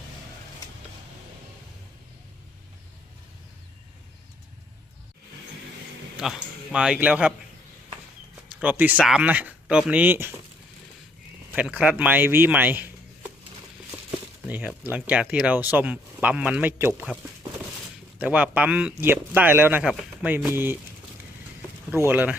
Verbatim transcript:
อ๋อมาอีกแล้วครับรอบที่สามนะรอบนี้แผ่นคลัตช์ใหม่วีใหม่นี่ครับหลังจากที่เราซ่อมปั๊มมันไม่จบครับแต่ว่าปั๊มเหยียบได้แล้วนะครับไม่มีรั่วแล้วนะ